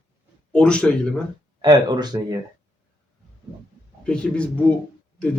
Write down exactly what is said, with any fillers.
Oruçla ilgili mi? Evet, oruçla ilgili. Peki biz bu